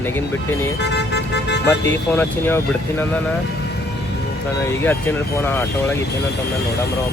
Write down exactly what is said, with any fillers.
ನೆಗಿನ್ ಬಿಟ್ಟಿನಿ ಮತ್ತು ಈ ಫೋನ್ ಹಚ್ಚಿನಿ ಅವ್ ಬಿಡ್ತೀನಂದಾನ ನಾನು ಈಗ ಹಚ್ಚಿನ್ರಿ ಫೋನ್ ಆಟೋ ಒಳಗೆ ಇದ್ದೀನಂತ ನೋಡಮ್ರ